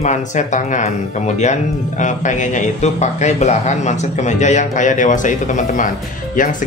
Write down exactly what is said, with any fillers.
manset tangan, kemudian uh, pengennya itu pakai belahan manset kemeja yang kayak dewasa itu teman-teman, yang